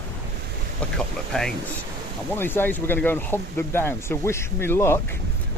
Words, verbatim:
a couple of paints. And one of these days we're going to go and hunt them down. So wish me luck.